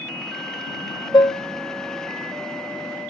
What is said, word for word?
(no speech)